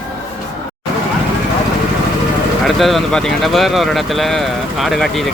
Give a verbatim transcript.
அடுத்தது வந்து பார்த்தீங்கன்னா வேற ஒரு இடத்துல ஆடு காட்டி